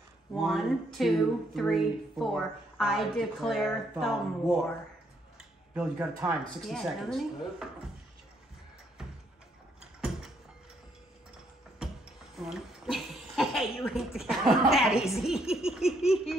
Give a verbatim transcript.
One, two, three, four. I declare thumb war. Bill, you got a time, sixty yeah, seconds. Doesn't he? One. You ain't got that easy.